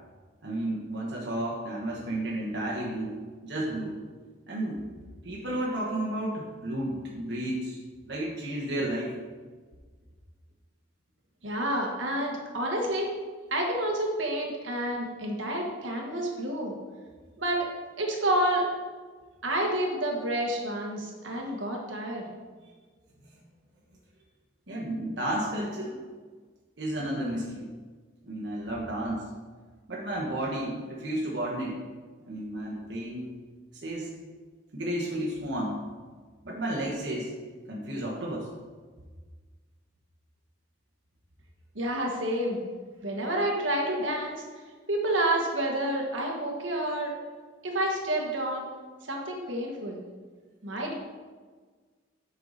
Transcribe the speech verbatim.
I mean, once I saw canvas painted entirely blue, just blue, and people were talking about blue t- breeds, like it changed their life. Yeah, and honestly, I can also paint an entire canvas blue, but it's called I dipped the brush once and got tired. Yeah, dance culture is another mystery. I mean, I love dance, but my body refused to coordinate. I mean, my brain says gracefully swan, but my leg says confuse octopus. Yeah, same. Whenever I try to dance, people ask whether I am okay or if I stepped on something painful. Might